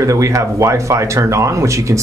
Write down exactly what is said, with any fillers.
that we have Wi-Fi turned on, which you can